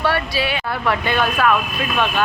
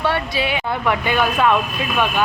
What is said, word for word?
Birthday birthday गर्लचा outfit बघा.